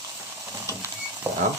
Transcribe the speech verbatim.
Ja.